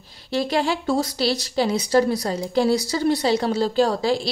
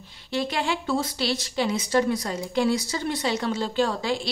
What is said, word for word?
ये क्या है, टू स्टेज कैनिस्टर मिसाइल है। कैनिस्टर मिसाइल का मतलब क्या होता है,